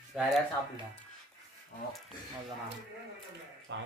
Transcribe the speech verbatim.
Saya sapi lah. Oh, mau